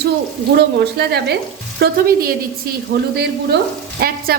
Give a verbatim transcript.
কিছু গুঁড়ো মশলা যাবে। প্রথমে দিয়ে দিচ্ছি হলুদের গুঁড়ো এক চামচ,